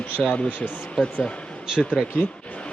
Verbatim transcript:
przejadły się z P C trzy treki.